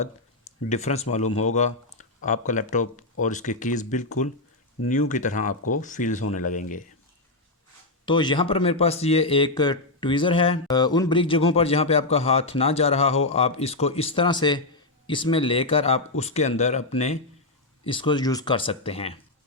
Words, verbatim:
Difference मालूम होगा। आपका लैपटॉप और इसके कीज़ बिल्कुल न्यू की तरह आपको फील्स होने लगेंगे। तो यहाँ पर मेरे पास ये एक ट्वीज़र है। उन ब्रिक जगहों पर जहाँ पे आपका हाथ ना जा रहा हो, आप इसको इस तरह से इसमें लेकर आप उसके अंदर अपने इसको यूज़ कर सकते हैं।